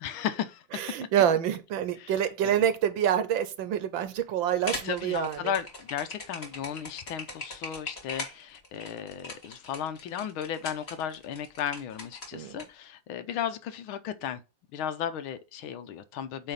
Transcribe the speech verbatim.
Yani, hani, gele gelenek de bir yerde esnemeli bence, E, kolaylaşmalı tabii ya, o yani. kadar gerçekten yoğun iş temposu, işte, eee, falan filan, böyle, ben o kadar emek vermiyorum Hımm. açıkçası. Eee, birazcık hafif hakikaten, biraz daha, böyle, şey oluyor, tam böyle